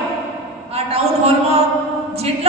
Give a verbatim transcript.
આ ટાઉન હોલમાં જેટલા